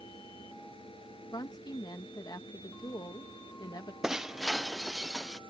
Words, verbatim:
Vronsky meant that after the duel, inevitably